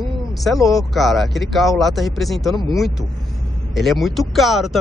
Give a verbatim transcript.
Você é louco, cara. Aquele carro lá tá representando muito. Ele é muito caro também.